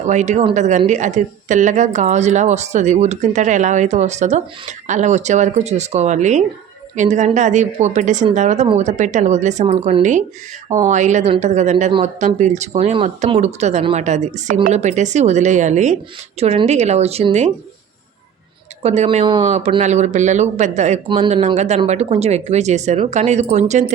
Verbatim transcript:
వైట్గా ఉంటుంది కానీ అది తెల్లగా గాజులా వస్తుంది. ఉడికిన తర్వాత ఎలా అయితే వస్తుందో అలా వచ్చే వరకు చూసుకోవాలి. ఎందుకంటే అది పోపు పెట్టేసిన తర్వాత మూత పెట్టి అలా వదిలేసామనుకోండి ఆయిల్ అది ఉంటుంది కదండి, అది మొత్తం పీల్చుకొని మొత్తం ఉడుకుతుంది అనమాట. అది సిమ్లో పెట్టేసి వదిలేయాలి. చూడండి ఇలా వచ్చింది. కొద్దిగా మేము ఇప్పుడు నలుగురు పిల్లలు పెద్ద ఎక్కువ మంది ఉన్నాం కదా, దాన్ని బట్టి కొంచెం ఎక్కువే చేశారు. కానీ ఇది కొంచెం